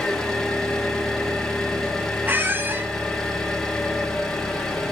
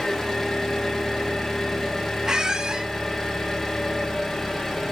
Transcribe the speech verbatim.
(no speech)